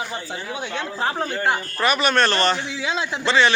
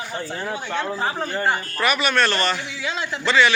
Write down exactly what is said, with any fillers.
problem ಇಲ್ವಾ ಬರ್ರಿ